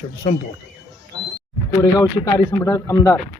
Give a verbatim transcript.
संपव. कोरेगावचे कार्यसम्राट आमदार